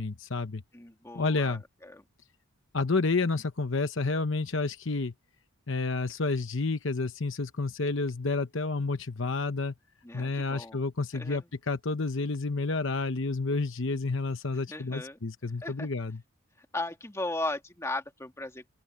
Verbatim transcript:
Gente, sabe. Hum, Olha, boa, é. adorei a nossa conversa, realmente eu acho que, eh, as suas dicas, assim, seus conselhos deram até uma motivada, Ah, que né, acho que eu bom. vou conseguir aplicar todos eles e melhorar ali os meus dias em relação às atividades Aham. físicas. Muito obrigado. Ai, que bom, ó, de nada, foi um prazer